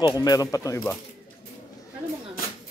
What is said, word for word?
O, kung meron pa itong iba.